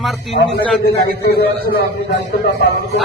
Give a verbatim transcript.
আমার তিন দিন চার দিন আগে থেকে